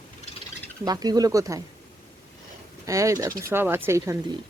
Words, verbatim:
বাকিগুলো কোথায়? এই দেখো সব আছে এইখান দিয়ে।